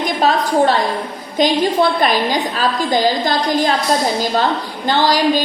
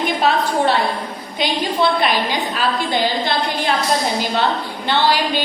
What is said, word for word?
के पास छोड़ आई हूँ। थैंक यू फॉर काइंडनेस, आपकी दयालुता के लिए आपका धन्यवाद। Now I am